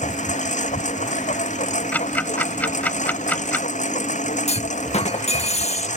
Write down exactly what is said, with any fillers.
(no speech)